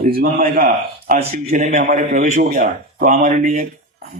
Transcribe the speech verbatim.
रिजवान भाई का आज शिवसेना में हमारे प्रवेश हो गया तो हमारे लिए